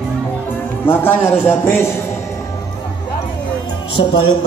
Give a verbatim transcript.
Makan harus habis sebelum